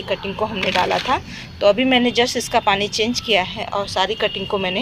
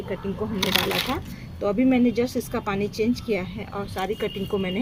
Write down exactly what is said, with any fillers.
Cutting को हमने डाला था। तो अभी मैंने जस्ट इसका पानी चेंज किया है और सारी कटिंग को मैंने